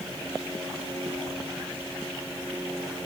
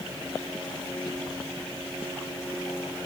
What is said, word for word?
(no speech)